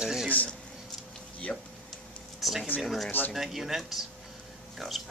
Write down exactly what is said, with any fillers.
It is. Yep. Stick him in with Blood Knight unit. Got